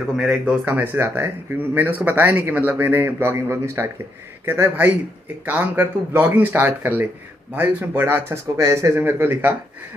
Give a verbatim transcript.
को मेरा एक दोस्त का मैसेज आता है, क्योंकि मैंने उसको बताया नहीं कि मतलब मैंने ब्लॉगिंग ब्लॉगिंग स्टार्ट किया। कहता है भाई एक काम कर, तू ब्लॉगिंग स्टार्ट कर ले। भाई उसमें बड़ा अच्छा स्कोप है, ऐसे ऐसे मेरे को लिखा।